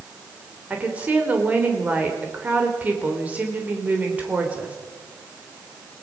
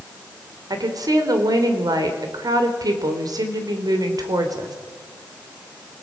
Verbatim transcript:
I could see in the waning light a crowd of people who seemed to be moving toward us.